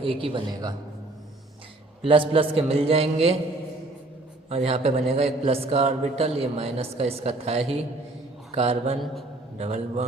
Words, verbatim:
एक ही बनेगा, plus plus के मिल जाएंगे और यहाँ पे बनेगा एक प्लस का ऑर्बिटल, ये माइनस का इसका था ही, कार्बन डबल बॉन्ड